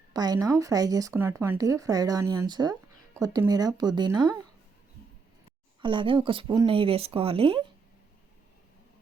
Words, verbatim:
పైన ఫ్రై చేసుకున్నటువంటి fried onions, కొత్తిమీర, పుదీనా, అలాగే ఒక స్పూన్ నెయ్యి వేసుకోవాలి.